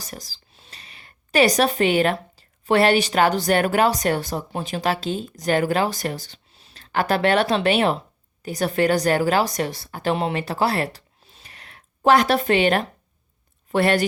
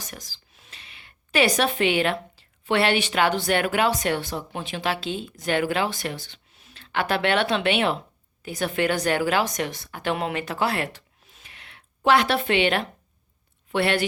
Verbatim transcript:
Terça-feira foi registrado zero graus Celsius. Ó, o pontinho tá aqui, zero graus Celsius. A tabela também, ó, terça-feira, zero graus Celsius. Até o momento tá correto. Quarta-feira foi registrado